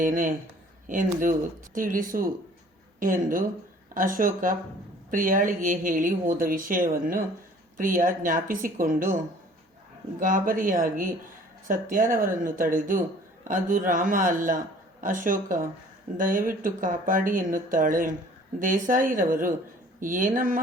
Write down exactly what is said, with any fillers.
ಎಂದು ತಿಳಿಸು ಎಂದು ಅಶೋಕ ಪ್ರಿಯಾಳಿಗೆ ಹೇಳಿ ಹೋದ ವಿಷಯವನ್ನು ಪ್ರಿಯಾ ಜ್ಞಾಪಿಸಿಕೊಂಡು ಗಾಬರಿಯಾಗಿ ಸತ್ಯಾರವರನ್ನು ತಡೆದು, ಅದು ರಾಮ ಅಲ್ಲ ಅಶೋಕ, ದಯವಿಟ್ಟು ಕಾಪಾಡಿ ಎನ್ನುತ್ತಾಳೆ. ದೇಸಾಯಿರವರು ಏನಮ್ಮ